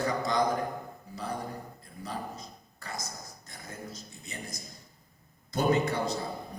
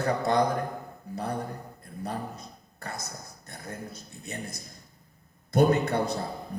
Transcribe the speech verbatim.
padre, madre, hermanos, casas, terrenos y bienes, por mi causa